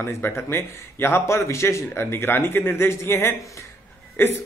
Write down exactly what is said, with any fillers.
इस बैठक में यहां पर विशेष निगरानी के निर्देश दिए हैं। इस